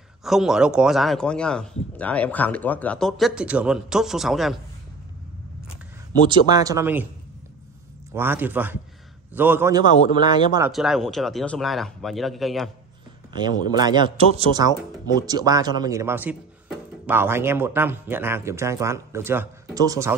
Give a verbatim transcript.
Không ở đâu có giá này có nhá. Giá này em khẳng định các bác, giá tốt nhất thị trường luôn. Chốt số sáu cho em. một triệu ba trăm năm mươi nghìn. Quá tuyệt vời. Rồi các bác nhớ vào ủng hộ cho một like nhé. Bác nào chưa like ủng hộ cho là tí nó số like nào và nhớ đăng ký kênh nha. Anh em ủng hộ cho một like nhá. Chốt số sáu, một triệu ba trăm năm mươi nghìn là bao ship. Bảo hành em một năm, nhận hàng kiểm tra thanh toán, được chưa? Chốt số sáu.